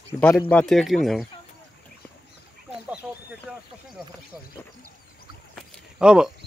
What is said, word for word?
Para de bater aqui não. Não, não tá solto porque aqui acho que tá sem graça pra sair. Ó,